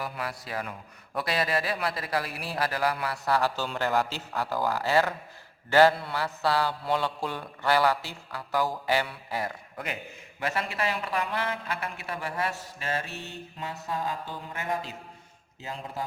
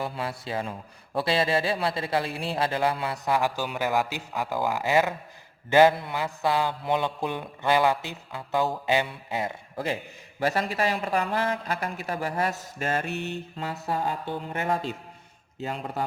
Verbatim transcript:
Mas Yano. Oke adik-adik, materi kali ini adalah massa atom relatif atau A R dan massa molekul relatif atau M R. Oke, bahasan kita yang pertama akan kita bahas dari massa atom relatif. Yang pertama